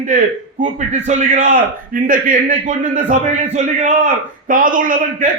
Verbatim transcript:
கூப்பிட்டு சொல்லுகிறார். இன்றைக்கு என்னை கொண்டு இந்த சபையிலே சொல்லுகிறார், காதுள்ளவன் கேட்க